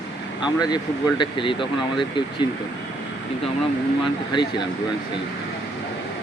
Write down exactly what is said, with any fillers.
আমরা যে ফুটবলটা খেলি তখন আমাদের কেউ চিনত না, কিন্তু আমরা মোহনবাগানকে হারিয়েছিলাম ডুরান্ড সেমি।